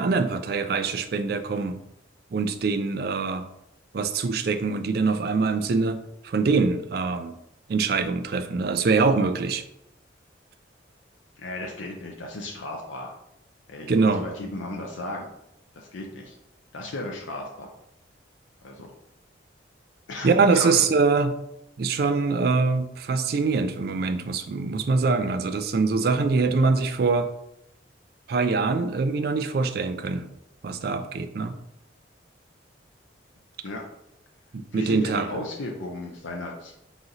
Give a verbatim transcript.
anderen Partei reiche Spender kommen und denen äh, was zustecken und die dann auf einmal im Sinne von denen äh, Entscheidungen treffen. Ne? Das wäre ja auch möglich. Nee, das geht nicht. Das ist strafbar. Ey, die genau. Konservativen haben das Sagen. Das geht nicht. Das wäre strafbar. Also. Ja, das ist, äh, ist schon äh, faszinierend im Moment, muss, muss man sagen. Also das sind so Sachen, die hätte man sich vor ein paar Jahren irgendwie noch nicht vorstellen können, was da abgeht. Ne? Ja. Mit den Tagen. Auswirkungen seiner